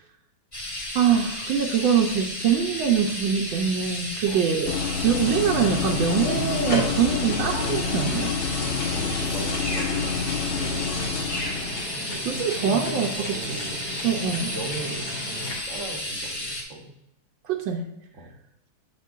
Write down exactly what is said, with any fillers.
아, 근데 그거는 되게 고민되는 부분이기 때문에 그게 그 우리나라는 약간 명예의 정이 좀 따뜻하지 않나? 요즘 더한 거 같아, 그치? 어, 어. 그치?